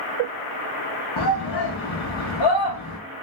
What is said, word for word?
(no speech)